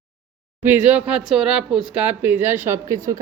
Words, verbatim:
video খাচ্ছ ওরা, fuchka pizza সব কিছু